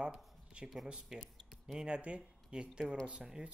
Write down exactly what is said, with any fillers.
Çipiruls bir. Neynədi? yeddi vurulsun üç.